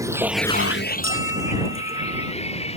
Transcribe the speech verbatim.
(no speech)